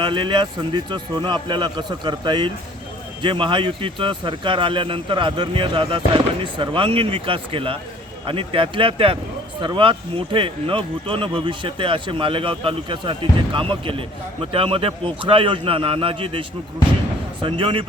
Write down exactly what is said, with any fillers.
आलेल्या संधीचं सोनं आपल्याला कसं करता येईल, जे महायुतीचं सरकार आल्यानंतर आदरणीय दादासाहेबांनी सर्वांगीण विकास केला आणि त्यातल्या त्यात सर्वात मोठे न भूतो न भविष्यते असे मालेगाव तालुक्यासाठी जे कामं केले, मग त्यामध्ये पोखरा योजना, नानाजी देशमुख कृषी संजीवनी